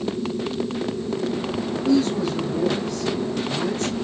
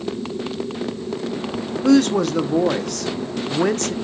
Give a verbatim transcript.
Whose was the voice? Whence